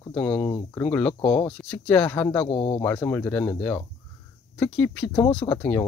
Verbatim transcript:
등 그런 걸 넣고 식재한다고 말씀을 드렸는데요. 특히 피트모스 같은 경우